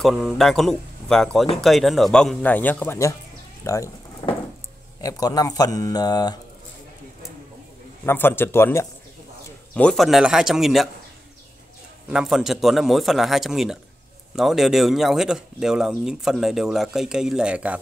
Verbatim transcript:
còn đang có nụ và có những cây nó nở bông này nhá các bạn nhé. Đấy, em có năm phần uh, năm phần Trần Tuấn nhá. Mỗi phần này là hai trăm nghìn ạ. năm phần Trần Tuấn là mỗi phần là hai trăm nghìn ạ. Nó đều đều nhau hết thôi, đều là những phần này đều là cây cây lẻ cả.